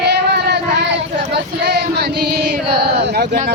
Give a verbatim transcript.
जायचं बसले मनी ग